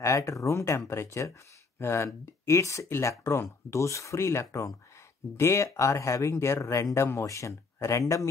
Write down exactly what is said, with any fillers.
at room temperature, uh, its electron, those free electron, they are having their random motion. Random